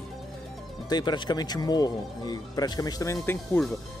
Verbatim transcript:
Não tem praticamente morro e praticamente também não tem curva.